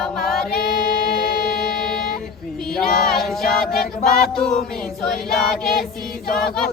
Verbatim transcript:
আমারে ফিরাইয়া দেখবা তুমি চইলা গেছি জগৎ